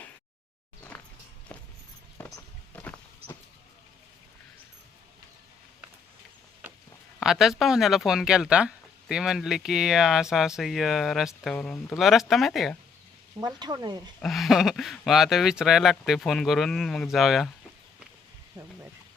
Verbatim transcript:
आताच पाहुण्याला फोन केलता, ती म्हणली की असं असं रस्त्यावरून. तुला रस्ता माहिती आहे का? मला ठाऊक नाही. मग आता विचारायला लागते फोन करून, मग जाऊया.